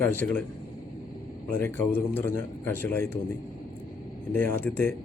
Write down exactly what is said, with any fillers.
കാഴ്ചകൾ വളരെ കൗതുകം നിറഞ്ഞ കാഴ്ചകളായി തോന്നി. എൻ്റെ ആദ്യത്തെ